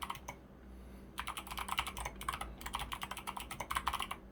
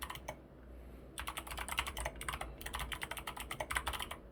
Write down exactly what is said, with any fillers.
(no speech)